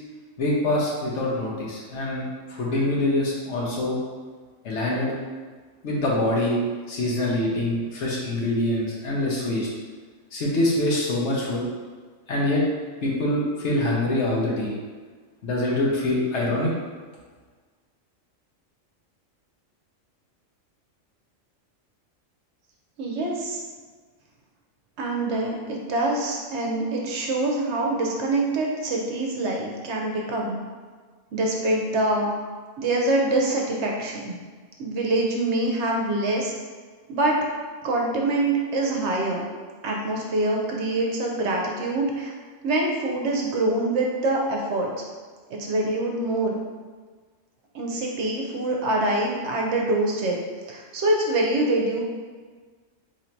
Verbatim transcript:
week pass without notice, and fooding villages also aligned with the body, seasonal eating, fresh ingredients, and less waste. Cities waste so much food, and yet people feel hungry all the day. Doesn't it feel ironic? Yes, and uh, it does, and it shows how disconnected cities' life can become. Despite the there's a dissatisfaction. Village may have less, but contentment is higher. Atmosphere creates a gratitude when food is grown with the efforts. It's valued more. In city, food arrive at the doorstep, so it's very reduced.